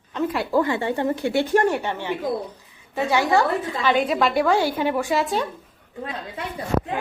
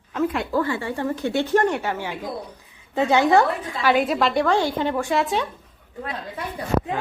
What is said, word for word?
আমি খাই। ও হ্যাঁ, তাই তো আমি দেখিও নি এটা আমি আগে। তো যাই হোক, আর এই যে বার্থডে বয় এইখানে বসে আছে।